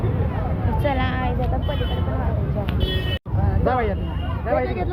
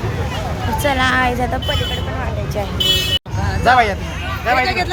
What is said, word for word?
चला आज आता पलीकडे पण वाटायचे आहे.